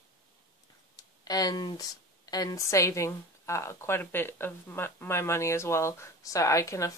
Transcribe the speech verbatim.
and and saving uh, quite a bit of my, my money as well, so I can